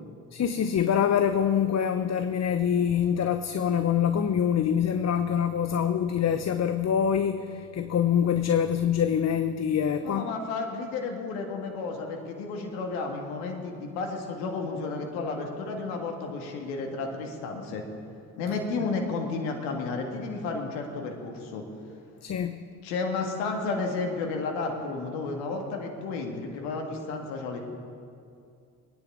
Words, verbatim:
Sì, sì, sì, per avere comunque un termine di interazione con la community mi sembra anche una cosa utile sia per voi che comunque ricevete suggerimenti e No, qua... ma fa ridere pure come cosa, perché tipo ci troviamo in momenti di base, sto gioco funziona che tu all'apertura di una porta puoi scegliere tra tre stanze, ne metti una e continui a camminare, ti devi fare un certo percorso. Sì, C'è una stanza, ad esempio, che è la Dark Room, dove una volta che tu entri, perché poi ogni stanza ha le